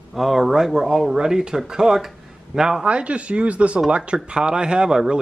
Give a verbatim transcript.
All right, we're all ready to cook. Now I just use this electric pot I have. I really